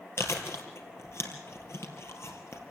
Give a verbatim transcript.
(no speech)